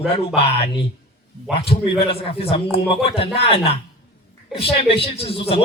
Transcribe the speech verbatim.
Ubani watumirwa na sakafisa mu makota ndana ishembe shitsi zuza